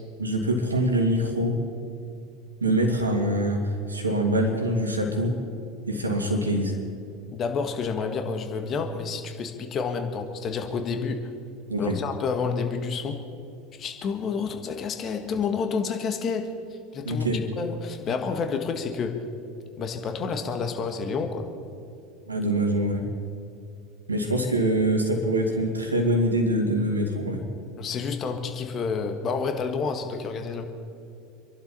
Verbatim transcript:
Je peux prendre le micro, me mettre à un- sur un balcon du château et faire un showcase. D'abord, ce que j'aimerais bien, oh, je veux bien, mais si tu fais speaker en même temps. C'est-à-dire qu'au début, genre, tu sais, un peu avant le début du son, tu dis tout le monde retourne sa casquette, tout le monde retourne sa casquette. Et là, tout le Ok. monde dit ouais. Mais après, en fait, le truc, c'est que bah, c'est pas toi la star de la soirée, c'est Léon, quoi. Ah, dommage, en vrai. Mais je pense que ça pourrait être une très bonne idée de, de le mettre en vrai. C'est juste un petit kiff. euh, Bah, en vrai, t'as le droit, hein, c'est toi qui organise le.